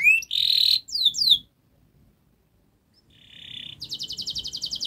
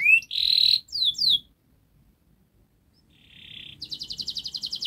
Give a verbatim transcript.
(no speech)